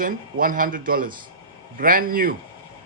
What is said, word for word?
one hundred dollars. Brand new.